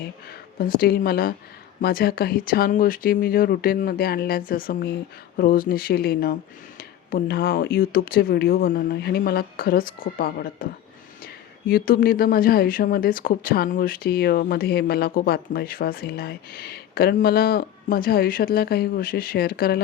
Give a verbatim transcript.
पण स्टील मला माझ्या काही छान गोष्टी मी जो रुटीनमध्ये आणल्या, जसं मी रोजनिशी लिहिणं, पुन्हा यूट्यूबचे व्हिडिओ बनवणं, ह्यानी मला खरंच खूप आवडतं. यूट्यूबने तर माझ्या आयुष्यामध्येच खूप छान गोष्टी मध्ये मला खूप आत्मविश्वास दिला आहे. कारण मला माझ्या आयुष्यातल्या काही गोष्टी शेअर करायला